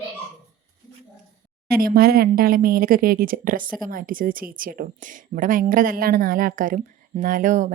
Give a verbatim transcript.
അനിയന്മാരെ രണ്ടാളെ മേലൊക്കെ കഴുകി ഡ്രസ്സൊക്കെ മാറ്റിച്ചത് ചേച്ചി കേട്ടോ. ഇവിടെ ഭയങ്കര തല്ലാണ് നാലാൾക്കാരും. എന്നാലോ